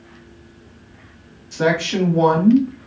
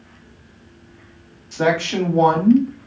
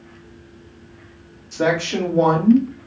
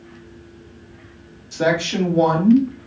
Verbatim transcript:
Section one